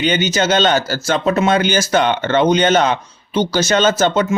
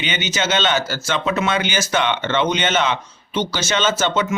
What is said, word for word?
फिर्यादीच्या गालात चापट मारली असता राहुल याला तू कशाला चापट